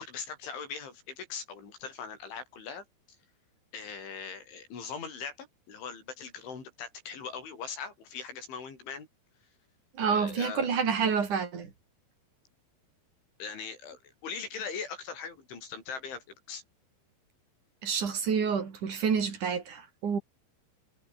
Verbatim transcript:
كنت بستمتع قوي بيها في ايبكس، او المختلفه عن الالعاب كلها. آه، نظام اللعبه اللي هو الباتل جراوند بتاعتك حلوه قوي وواسعه، وفي حاجه اسمها وينج مان. اه، فيها آه، كل حاجة حلوة فعلا. يعني آه، قولي لي كده، ايه اكتر حاجه كنت مستمتع بيها في ايبكس؟ الشخصيات والفينش بتاعتها